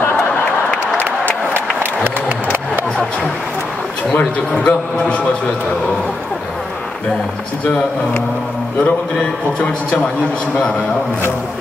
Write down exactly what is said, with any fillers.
그래서 참, 정말 이제 건강 조심하셔야 돼요. 네, 진짜 어, 여러분들이 걱정을 진짜 많이 해주신 걸 알아요. 그래서